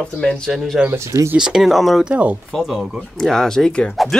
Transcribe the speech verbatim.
De mensen en nu zijn we met z'n drietjes in een ander hotel. Valt wel ook hoor. Ja, zeker. Dus